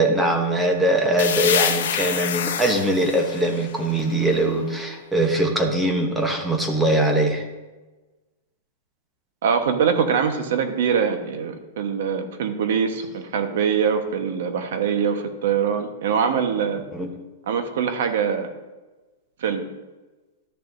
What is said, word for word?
نعم، هذا هذا يعني كان من أجمل الأفلام الكوميدية له في القديم رحمة الله عليه. اه، خد بالك هو كان عامل سلسلة كبيرة يعني في ال- في البوليس وفي الحربية وفي البحرية وفي الطيران، يعني هو عمل عمل في كل حاجة فيلم.